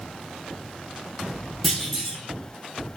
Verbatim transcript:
(no speech)